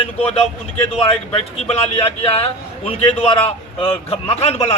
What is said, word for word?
इनको उनके द्वारा एक बैठकी बना लिया गया है, उनके द्वारा मकान बना